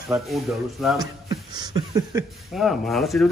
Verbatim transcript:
Subscribe udah lu Islam. Ah, malas itu.